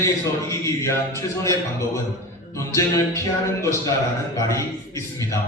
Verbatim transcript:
전쟁에서 이기기 위한 최선의 방법은 논쟁을 피하는 것이다라는 말이 있습니다.